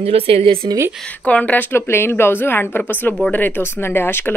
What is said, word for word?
ఇందులో సేల్ చేసినవి కాంట్రాస్ట్ లో ప్లెయిన్ బ్లౌజ్ హ్యాండ్ పర్పస్ లో బోర్డర్ అయితే వస్తుందండి యాష్ కలర్